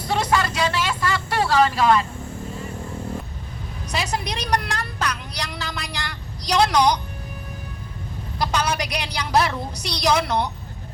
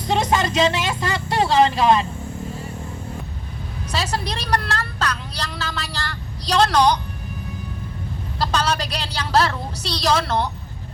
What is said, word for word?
Terus sarjana S satu kawan-kawan. Saya sendiri menantang yang namanya Yono, kepala B G N yang baru, si Yono,